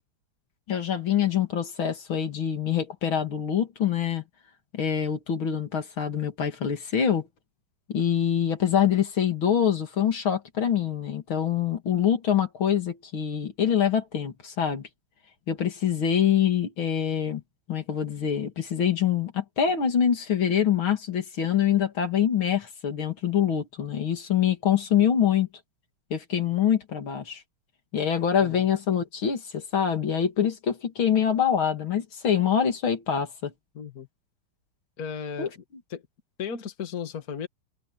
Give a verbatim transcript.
Eu já vinha de um processo aí de me recuperar do luto, né? É, outubro do ano passado, meu pai faleceu. E apesar dele ser idoso, foi um choque para mim, né? Então, o luto é uma coisa que ele leva tempo, sabe? Eu precisei, eh, como é que eu vou dizer? Eu precisei de um, até mais ou menos fevereiro, março desse ano, eu ainda estava imersa dentro do luto, né? Isso me consumiu muito. Eu fiquei muito para baixo. E aí agora vem essa notícia, sabe? E aí por isso que eu fiquei meio abalada. Mas não sei, uma hora isso aí passa. Uhum. É, te- tem outras pessoas na sua família?